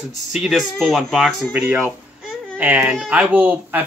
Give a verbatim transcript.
to see this full unboxing video, and I will. I've